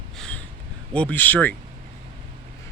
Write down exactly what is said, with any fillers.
we'll be straight.